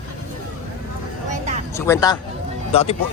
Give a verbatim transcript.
fifty. Dati po,